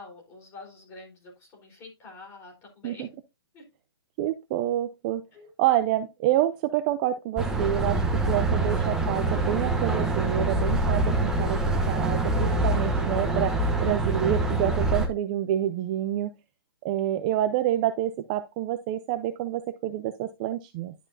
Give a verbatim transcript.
Os vasos grandes eu costumo enfeitar também. Que fofo. Olha, eu super concordo com você, eu acho que planta deixa a casa bem acolhedora, bem mais aconchegada, principalmente, né, pra brasileiro que gosta tanto ali de um verdinho. Eh, eu adorei bater esse papo com você e saber como você cuida das suas plantinhas.